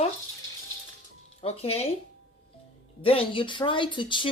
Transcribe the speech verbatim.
Okay, then you try to chew